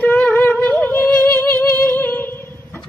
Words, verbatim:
তুমি